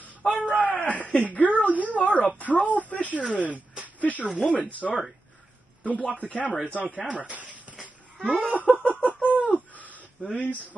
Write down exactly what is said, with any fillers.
Alright! Girl, you are a pro fisherman. Fisherwoman, sorry. Don't block the camera, it's on camera. Whoa! Nice.